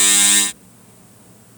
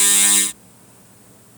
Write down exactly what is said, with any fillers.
(no speech)